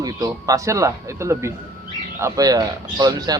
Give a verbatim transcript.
gitu, pasir lah itu lebih apa ya, kalau misalnya